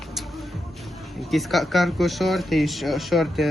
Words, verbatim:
Якісь кар-кар-ко шорти і шорти